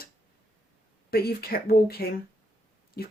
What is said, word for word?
but you've kept walking. You've